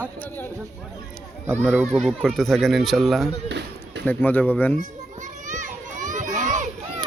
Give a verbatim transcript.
আপনারা উপভোগ করতে থাকেন, ইনশাল্লাহ অনেক মজা পাবেন।